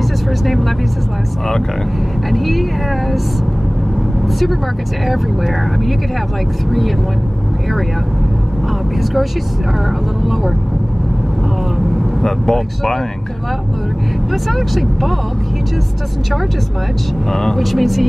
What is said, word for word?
His first name, Levy's his last name. Okay. And he has supermarkets everywhere. I mean, you could have like three in one area. Um, his groceries are a little lower. Um, Not bulk like, so buying. They're, they're a lot lower. No, it's not actually bulk. He just doesn't charge as much, uh. which means he